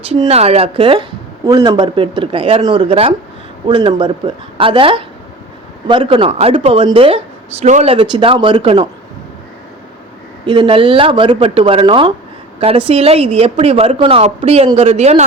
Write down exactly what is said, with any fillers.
சின்ன அழாக்கு உளுந்தம்பருப்பு எடுத்துருக்கேன், இரநூறு கிராம் உளுந்தம்பருப்பு. அதை வறுக்கணும். அடுப்பை வந்து ஸ்லோவில் வச்சு தான் வறுக்கணும். இது நல்லா வறுபட்டு வரணும். கடைசியில் இது எப்படி வறுக்கணும் அப்படிங்கிறதையும் நான்